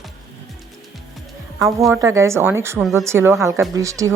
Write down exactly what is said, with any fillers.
আবহাওয়াটা গাইস অনেক সুন্দর ছিল, হালকা বৃষ্টি